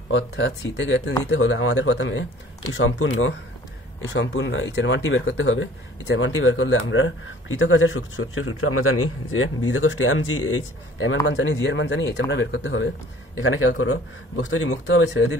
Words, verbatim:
অর্থাৎ সি থেকে এতে নিতে হলে আমাদের প্রথমে এই সম্পূর্ণ এই সম্পূর্ণ এইচের মানটি বের করতে হবে। এইচের মানটি বের করলে আমরা কৃতকাজের সূত্র সূত্র আমরা জানি যে B equal to M G H, M এর মান জানি, জি এর মান জানি, এইচ আমরা বের করতে হবে। এখানে খেয়াল করো, বস্তুটি মুক্তভাবে ছেড়ে দিলে